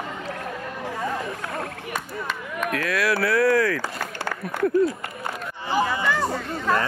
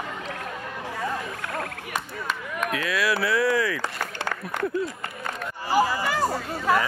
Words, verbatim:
Yeah, Nate.